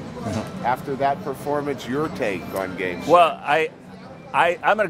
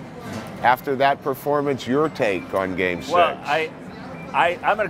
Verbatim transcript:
After that performance, your take on Game Six? Well, I, I, I'm going to